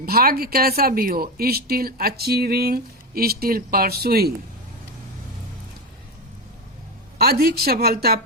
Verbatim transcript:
भाग्य कैसा भी हो, स्टिल अचीविंग, स्टिल परसुइंग। अधिक सफलता